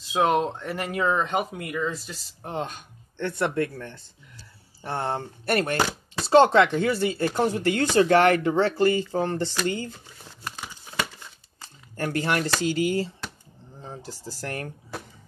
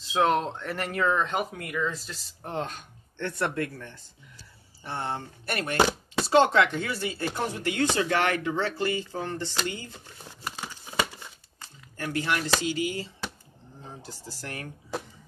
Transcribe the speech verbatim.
So, and then your health meter is just, ugh, it's a big mess. Um, anyway, Skullcracker. Here's the, it comes with the user guide directly from the sleeve. And behind the C D, uh, just the same.